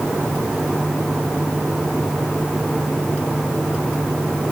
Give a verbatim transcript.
(no speech)